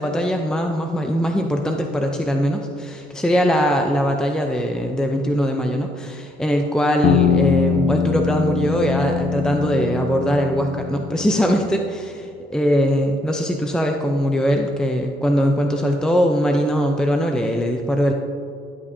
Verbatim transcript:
batallas más, más, más, más importantes para Chile al menos, que sería la, la batalla de, de veintiuno de mayo, ¿no? En el cual eh, Arturo Prat murió eh, tratando de abordar el Huáscar, ¿no? Precisamente, eh, no sé si tú sabes cómo murió él, que cuando en cuanto saltó un marino peruano le, le disparó él.